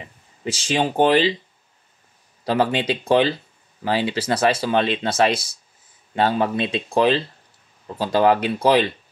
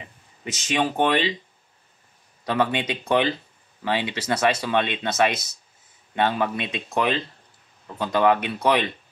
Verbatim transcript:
which yung coil, to magnetic coil, may nipis na size, to maliit na size ng magnetic coil, o kung tawagin coil.